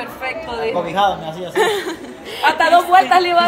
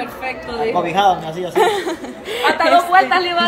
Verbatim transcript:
Perfecto. Cobijado, me hacía así. Hasta dos vueltas le iba a